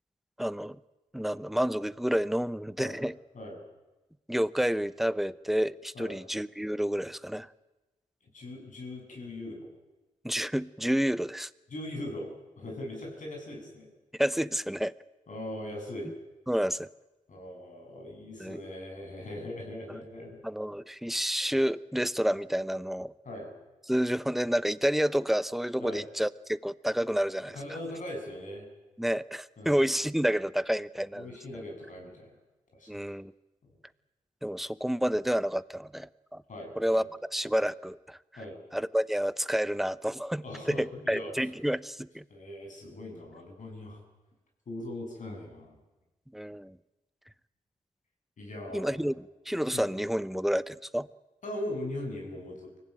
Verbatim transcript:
あの、なんだ、満足いくぐらい飲んで、はい。魚介類食べて、一人はじゅうユーロぐらいですかね。い。じゅう、じゅうきゅうユーロ。じゅう、じゅうユーロです。じゅうユーロ。めちゃくちゃ安いですね。安いですよね。ああ、安い。そうなんですよ。ああ、いいっすはい。ね。あの、フィッシュレストランみたいなの、はい。通常ね、なんかイタリアとかそういうとこで行っはい。ちゃうと結構高くなるじゃないですか。あ、高いですよね。ね。美味うん。しいんだけど高いみたいにな美るんですけど。味しいんだけど高いみたいな。確かに。うん。でもそこまでではなかったので、あはい。これはまだしばらくはい。アルバニアは使えるなと思っあ、ていや、帰ってきましたけど。えー、すごいな。アルバニア。想像つかないな。うん。いやー、今、ヒロ、ヒロトさん日本に戻られてるんですか？あ、もう日本にもう戻って。